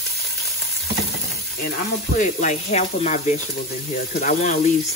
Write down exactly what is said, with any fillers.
And I'm going to put like half of my vegetables in here because I want to leave